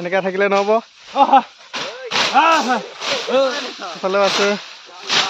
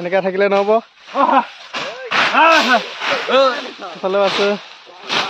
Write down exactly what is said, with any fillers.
এনেকৈ থাকিলে নহ'ব। ভালে আছে।